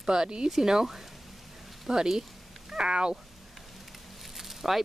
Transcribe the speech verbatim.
buddies, you know? Buddy. Ow. Right?